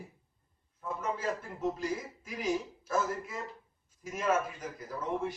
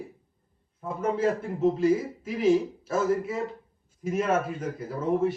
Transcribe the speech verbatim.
স্বপ্নম ইয়াসমিন বুবলি তিনি আমাদেরকে সিনিয়র আর্টিস্টদেরকে যেমন